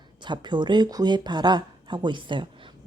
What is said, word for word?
좌표를 구해봐라 하고 있어요.